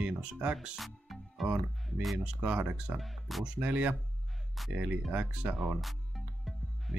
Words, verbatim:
miinus x on miinus kahdeksan plus neljä, eli x on